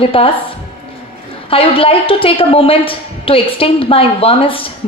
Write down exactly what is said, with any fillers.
with us. I would like to take a moment to extend my warmest